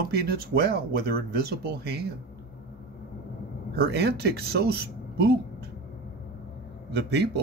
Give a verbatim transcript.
pumping its well with her invisible hand. Her antics so spooked the people